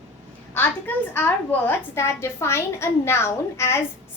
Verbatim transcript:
Articles are words that define a noun as